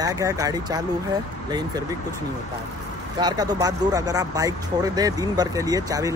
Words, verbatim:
Bag है, गाड़ी चालू है, लेकिन फिर भी कुछ नहीं होता है। कार का तो बात दूर, अगर आप बाइक छोड़ दे दिन भर के लिए, चाबी